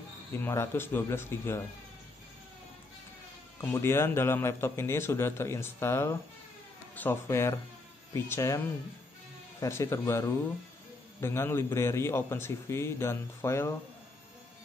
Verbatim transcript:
lima ratus dua belas giga. Kemudian dalam laptop ini sudah terinstall software PyCharm versi terbaru dengan library OpenCV dan file